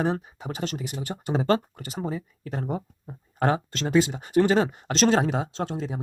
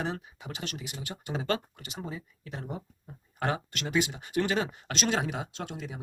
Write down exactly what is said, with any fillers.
라는 답을 찾아주시면 되겠습니다. 그렇죠? 정답 몇 번? 그렇죠. 삼 번에 있다는 거 알아두시면 되겠습니다. 이 문제는 아주 쉬운 문제는 아닙니다. 수학 정의에 대한 문제.